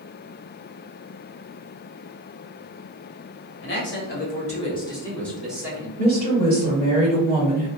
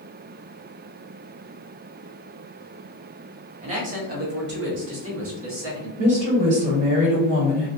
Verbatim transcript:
An accent I look forward to is distinguished with this second. Mister Whistler married a woman